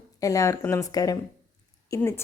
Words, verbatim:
എല്ലാവർക്കും നമസ്കാരം. ഇന്ന്